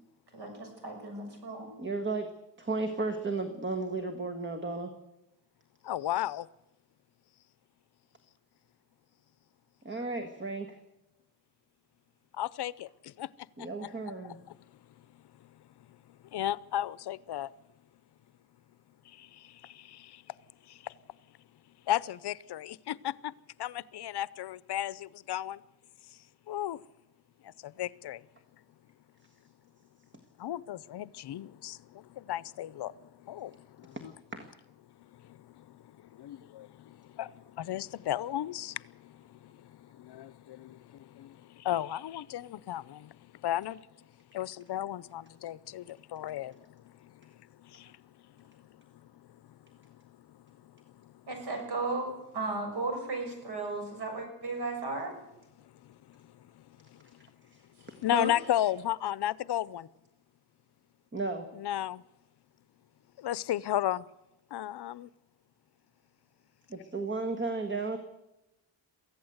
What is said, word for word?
Cause I just typed in let's roll. You're like twenty-first in the on the leaderboard now, Donna. Oh, wow. All right, Frank. I'll take it. Your turn. Yeah, I will take that. That's a victory. Coming in after as bad as it was going. Whew, that's a victory. I want those red jeans. Look how nice they look. Oh. Uh, are those the Bella ones? Oh, I don't want Denim and Company. But I know there were some Bella ones on today, too, that were red. It said go, uh, Gold Freeze Thrills. Is that where you guys are? No, not gold. Uh-uh, not the gold one. No. No. Let's see. Hold on. Um, it's the one coming down